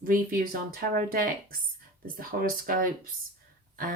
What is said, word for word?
reviews on tarot decks, there's the horoscopes,